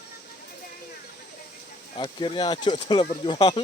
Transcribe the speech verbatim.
Akhirnya Acuk telah berjuang.